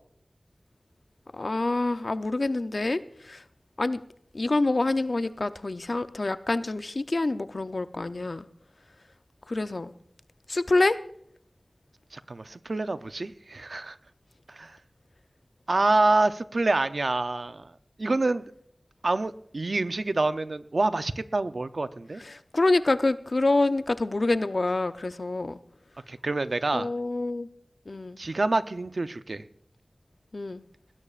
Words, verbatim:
아, 아, 모르겠는데. 아니, 이걸 먹어 하는 거니까 더 이상, 더 약간 좀 희귀한 뭐 그런 걸 거 아니야. 그래서, 수플레? 잠깐만, 스플레가 뭐지? 아, 스플레 아니야. 이거는 아무, 이 음식이 나오면은, 와, 맛있겠다고 먹을 것 같은데? 그러니까, 그, 그러니까 더 모르겠는 거야. 그래서, 오케이, 그러면 내가 어, 음, 기가 막힌 힌트를 줄게. 음.